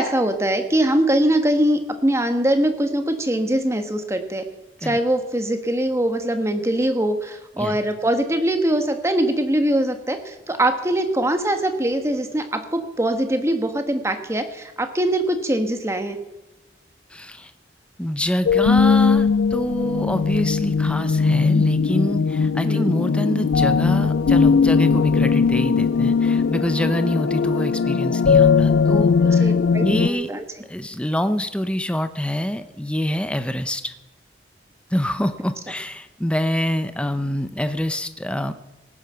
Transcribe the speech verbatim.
ऐसा होता है कि हम कहीं न कहीं अपने अंदर में कुछ न कुछ चेंजेस महसूस करते हैं। चाहे करेक्ट। वो फिज़िकली हो मतलब मेंटली हो या और पॉज़िटिवली भी हो सकता है, नेगेटिवली भी हो सकता है। तो आपके लिए कौन-सा ऐसा प्लेस है जिसने आपको पॉज़िटिवली बहुत इम्पैक्ट किया है, आपके अंदर कुछ चेंजेस लाए हैं? जगह तो ऑब्वियसली ख़ास है, लेकिन I think more than the जगह, चलो जगह को भी क्रेडिट दे ही देते हैं, बिकॉज़ जगह नहीं होती तो वो एक्सपीरियंस नहीं आता। तो जी, राइट नहीं ये होता। जी, लॉन्ग स्टोरी शॉर्ट है, ये है एवरेस्ट। तो अच्छा। मैं अम, एवरेस्ट अ